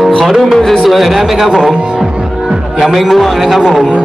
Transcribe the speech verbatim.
ขอดูมือสวยๆได้ไหมครับผมยังไม่ง่วงนะครับผม